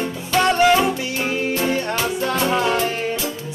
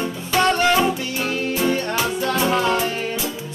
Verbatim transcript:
Follow me as I